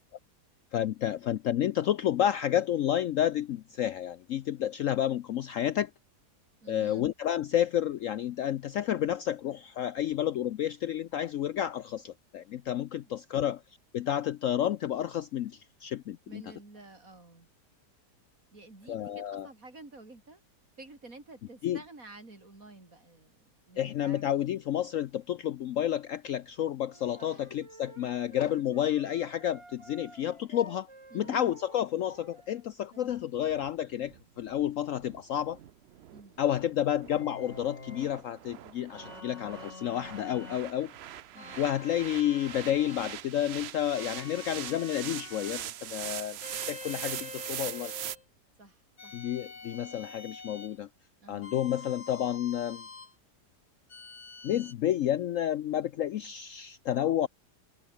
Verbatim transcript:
فأنت فأنت إن أنت تطلب بقى حاجات أونلاين ده دي تنساها يعني، دي تبدأ تشيلها بقى من قاموس حياتك، آآ اهم. وأنت بقى مسافر يعني أنت أنت سافر بنفْسك روح أي بلد أوروبية اشتري اللي أنت عايزه وارجع أرخص لك، لإن أنت ممكن التذكرة بتاعة الطيران تبقى أرخص من الshipment اللي من أنت هتدفعه. ال آه. ي ف دي دي كانت أصعب حاجة أنت واجهتها؟ فكرة إن أنت دي تستغنى عن الأونلاين بقى، إن أنت إحنا فعلًا متعودين في مصر أنت بتطلب بموبايلك أكلك، شُربك، سلطاتك، لبسك، ما جراب الموبايل، أي حاجة بتتزنق فيها بتطلبها، اهم. متعوّد ثقافة، نوع ثقافة، أنت الثقافة دي هتتغيّر عندك هناك في الأول فترة هتبقى صعبة، إمم. أو هتبدأ بقى تجمّع أوردرات كبيرة فهتيجي عشان تيجي لك على توصيلة واحدة أو، أو، أو، إمم. وهتلاقي بدايل بعد كده إن أنت يعني هنرجع للزمن القديم شوية، إن أنت ما محتاج كل حاجة تيجي تطلبها أونلاين. صح، صح. دي دي مثلًا حاجة مش موجودة، آه. عندهم مثلًا طبعًا نسبيًا ما بتلاقيش تنوُّع